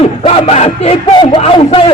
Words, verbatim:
kama si Mungu au saya